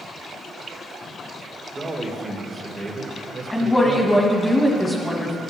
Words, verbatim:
And what are you going to do with this wonderful